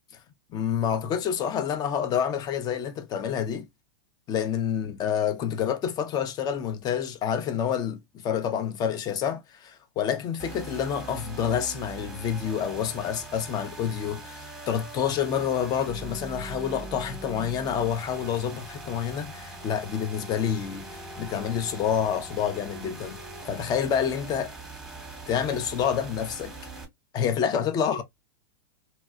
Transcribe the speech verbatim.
ما اعتقدش بصراحة ان انا هقدر اعمل حاجة زي اللي انت بتعملها دي، لان آه كنت جربت في فترة اشتغل مونتاج، عارف ان هو الفرق طبعا فرق شاسع. ولكن فكرة ان انا افضل اسمع الفيديو او اسمع أس اسمع الاوديو تلتاشر مرة ورا بعض عشان مثلا احاول اقطع حتة معينة او احاول اظبط حتة معينة، لا دي بالنسبة لي بتعمل لي صداع صداع جامد جدا. فتخيل بقى اللي انت تعمل الصداع ده بنفسك، هي في الاخر هتطلع.